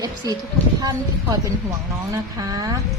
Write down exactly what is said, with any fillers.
เอฟ ซี ทุกๆท่านที่คอยเป็นห่วงน้องนะคะ